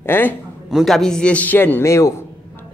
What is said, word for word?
Hein? Mon cap visiter chaîne mais yo